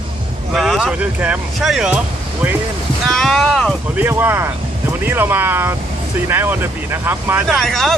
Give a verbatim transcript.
ไม่ได้ชวนเที่ยวแคมป์ใช่เหรอเวนอ้าวเขาเรียกว่าเดี๋ยววันนี้เรามาซีไนท์ออนเดอะบีชนะครับมาจาก